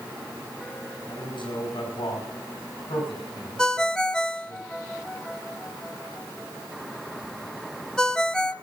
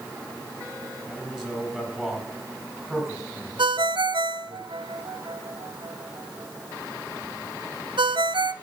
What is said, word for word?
That was all that block. Perfect.